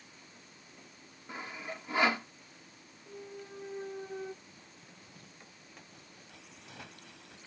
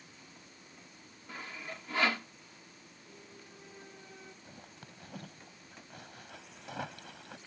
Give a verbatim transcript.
(no speech)